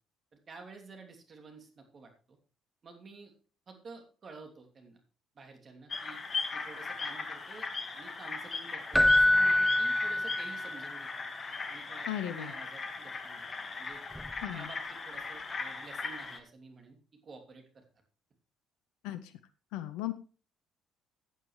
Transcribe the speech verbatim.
तर त्यावेळेस जरा डिस्टर्बन्स नको वाटतो. मग मी फक्त कळवतो त्यांना, बाहेरच्यांना, की मी थोडंसं काम करतोय आणि काउन्सिलिंग घेतोय असं म्हणाले, की थोडंसं तेही समजून घेतात आणि कोणाच्या अरे वाह! गैरसमजात येत नाही. म्हणजे त्या हां. बाबतीत थोडंसं अ, ब्लेसिंग आहे असं मी म्हणेन, की कोऑपरेट करतात. अच्छा. हां, मग